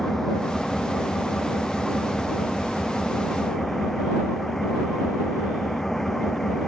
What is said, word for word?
(no speech)